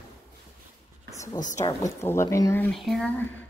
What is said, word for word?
So we'll start with the living room here.